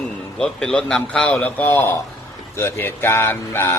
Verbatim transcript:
รถเป็นรถนำเข้าแล้วก็เกิดเหตุการณ์